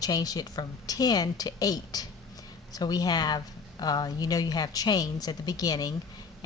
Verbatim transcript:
changed it from ten to eight. So we have, uh, you know, you have chains at the beginning,